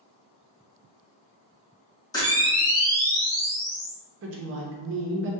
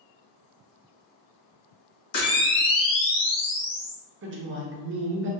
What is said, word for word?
Would you like me